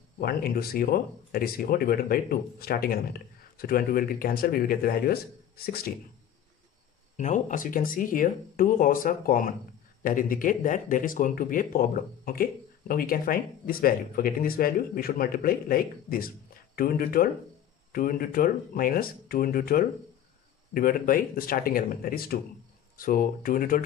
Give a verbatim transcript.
one into zero, that is zero divided by two, starting element. So two and two will get cancelled, we will get the value as sixteen. Now as you can see here, two rows are common. That indicates that there is going to be a problem. Okay, now we can find this value. For getting this value, we should multiply like this. two into twelve, two into twelve minus two into twelve divided by the starting element, that is two. So two into twelve